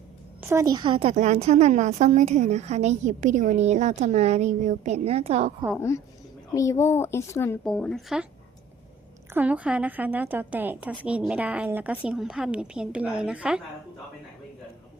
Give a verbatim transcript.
สวัสดีค่ะจากร้านช่างนันมาซ่อมมือถือนะคะในคลิปวิดีโอนี้เราจะมารีวิวเปลี่ยนหน้าจอของ vivo เอส วัน โปร นะคะของลูกค้านะคะหน้าจอแตกทัชสกรีนไม่ได้แล้วก็สีของภาพเนี่ยเพี้ยนไปเลยนะคะ